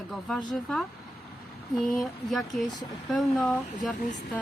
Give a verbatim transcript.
warzywa i jakieś pełnoziarniste